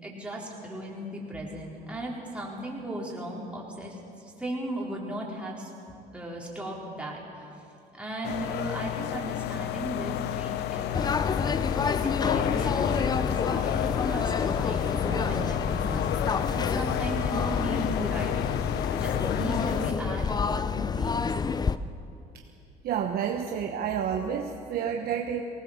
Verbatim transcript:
It just ruins the present. And if something goes wrong, obsessing would not have uh, stopped that. And I guess understanding this change. Ja, das ist because we don't solve the stop. Something needs to be right. Yeah, well said. I always feared that it